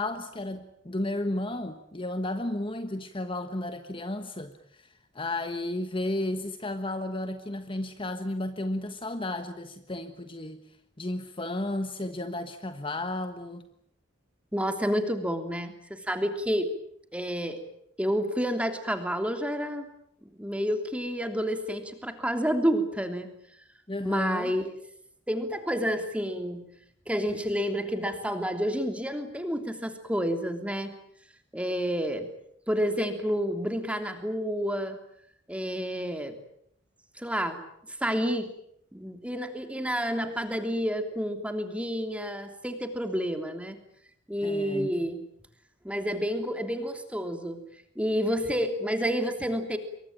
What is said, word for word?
cavalos que era do meu irmão, e eu andava muito de cavalo quando era criança. Aí ver esses cavalos agora aqui na frente de casa me bateu muita saudade desse tempo de, de infância, de andar de cavalo. Nossa, é muito bom, né? Você sabe que é, eu fui andar de cavalo, eu já era meio que adolescente para quase adulta, né? Uhum. Mas tem muita coisa assim que a gente lembra que dá saudade. Hoje em dia não tem muitas essas coisas, né? É, por exemplo, brincar na rua, é, sei lá, sair, ir na, ir na, na padaria com, com a amiguinha, sem ter problema, né? É. E, mas é bem, é bem gostoso. E você, mas aí você não tem